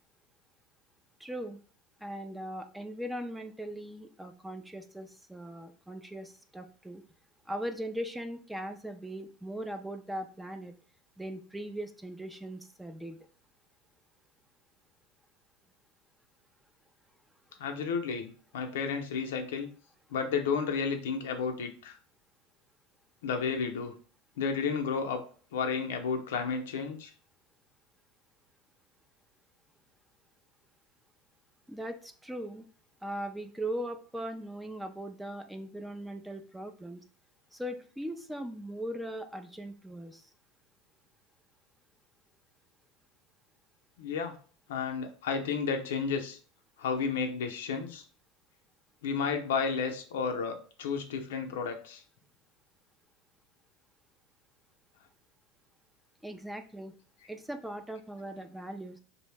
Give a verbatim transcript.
True, and uh, environmentally uh, conscious is, uh, conscious stuff too. Our generation cares a way more about the planet than previous generations uh, did. Absolutely. My parents recycle, but they don't really think about it the way we do. They didn't grow up worrying about climate change. That's true. Uh, we grow up uh, knowing about the environmental problems, so it feels uh, more uh, urgent to us. Yeah, and I think that changes how we make decisions. We might buy less or uh, choose different products. Exactly. It's a part of our values.